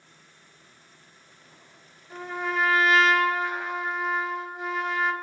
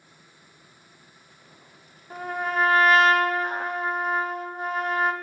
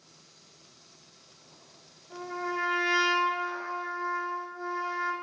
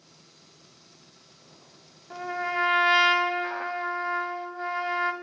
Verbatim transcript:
(no speech)